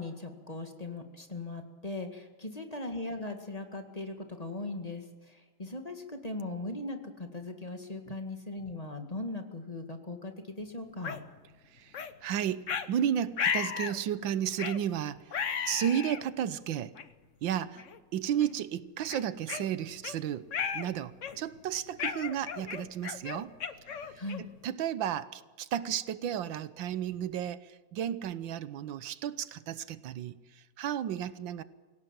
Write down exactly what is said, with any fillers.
に直行してもしてもらって、気づいたら部屋が散らかっていることが多いんです。忙しくても無理なく片付けを習慣にするにはどんな工夫が効果的でしょうか？はい、無理なく片付けを習慣にするには、ついで片付けやいちにちいっかしょだけ整理するなど、ちょっとした工夫が役立ちますよ。はい。例えば、き帰宅して手を洗うタイミングで玄関にあるものを一つ片付けたり、歯を磨きながら